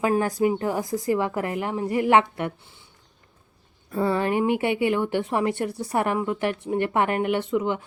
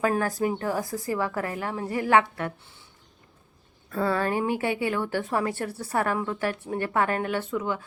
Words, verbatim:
पन्नास मिनटं असं सेवा करायला म्हणजे लागतात. आणि मी काय केलं होतं, स्वामीचरित्र सारामृता म्हणजे पारायणाला सुरुवात